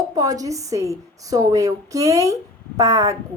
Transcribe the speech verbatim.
Ou pode ser, sou eu quem pago.